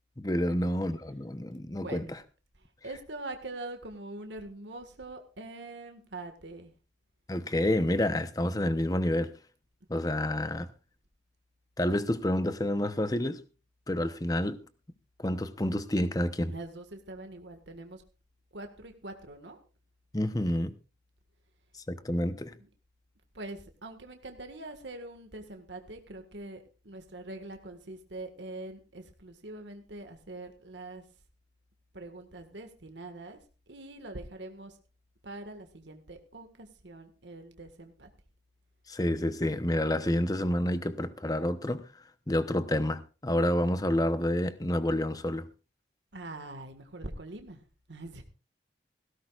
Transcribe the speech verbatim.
pero no, no, no, no, no Bueno, cuenta. esto ha quedado como un hermoso empate. Ok, mira, estamos en el mismo nivel. O sea, tal vez tus preguntas eran más fáciles, pero al final, ¿cuántos puntos tiene cada quien? Las dos estaban igual. Tenemos cuatro y cuatro, ¿no? Ujú, exactamente. Pues, aunque me encantaría hacer un desempate, creo que nuestra regla consiste en exclusivamente hacer las preguntas destinadas y lo dejaremos para la siguiente ocasión, el desempate. Sí, sí, sí. Mira, la siguiente semana hay que preparar otro de otro tema. Ahora vamos a hablar de Nuevo León solo. Ay, mejor de Colima.